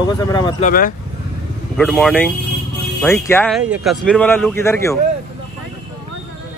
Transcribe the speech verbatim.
लोगों से मेरा मतलब है गुड मॉर्निंग। भाई क्या है ये कश्मीर वाला लुक इधर क्यों?